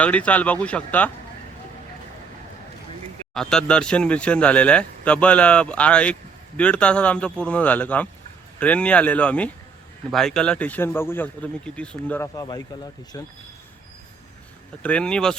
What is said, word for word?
सगळी चाल बघू शकता। आता दर्शन बिर्शन झालेलं आहे, तब्बल एक दीड तासात आमचं पूर्ण झालं काम। ट्रेननी आलेलो आम्ही। भाईकाला स्टेशन बघू शकता तुम्ही, किती सुंदर असा भाईकाला स्टेशन। ट्रेननी बस